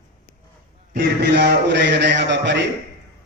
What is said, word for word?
फिर bila urai-urai habapari